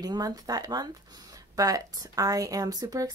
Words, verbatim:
month that month, but I am super excited